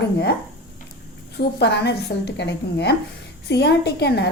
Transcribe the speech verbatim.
சூப்பரான ரிசல்ட் கிடைக்குங்க. சியாட்டிக்கா